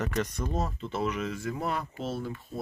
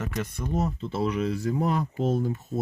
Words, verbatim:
таке село, тут вже зима повним ходом.